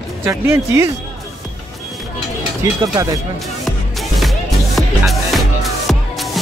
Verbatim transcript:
चटनी and चीज। चीज कब से आता है इसमें?